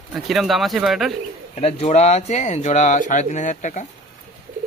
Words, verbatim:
কিরম দাম আছে পায়রাটার? এটা জোড়া আছে, জোড়া সাড়ে তিন হাজার টাকা।